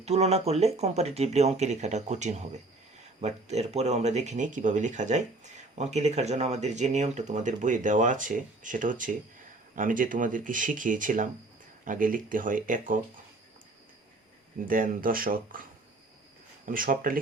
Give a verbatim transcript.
তুলনা করলে কম্পারেটিভলি অঙ্কে লেখাটা কঠিন হবে। বাট এরপরেও আমরা দেখে নিই কীভাবে লেখা যায়। অঙ্কে লেখার জন্য আমাদের যে নিয়মটা তোমাদের বইয়ে দেওয়া আছে সেটা হচ্ছে, আমি যে তোমাদেরকে শিখিয়েছিলাম, আগে লিখতে হয় একক, দেন দশক। আমি সবটা